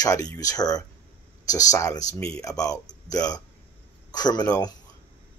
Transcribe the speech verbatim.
try to use her to silence me about the criminal